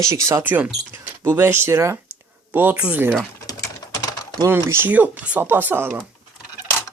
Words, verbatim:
beş x atıyorum. Bu beş lira. Bu otuz lira. Bunun bir şey yok. Bu sapasağlam.